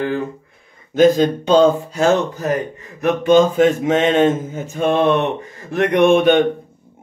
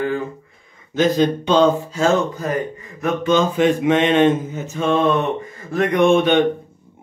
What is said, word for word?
This is buff Hellpay. The buff is man in a toe. Look at all the